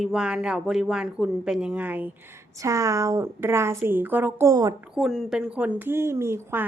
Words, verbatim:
บริวารเราบริวารคุณเป็นยังไงชาวราศีกรกฎคุณเป็นคนที่มีความ